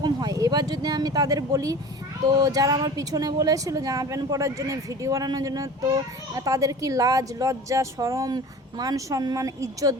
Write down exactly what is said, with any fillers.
এরকম হয়। এবার যদি আমি তাদের বলি, তো যারা আমার পিছনে বলেছিল জামা প্যান্ট পরার জন্য, ভিডিও বানানোর জন্য, তো তাদের কি লাজ লজ্জা শরম মান সম্মান ইজ্জত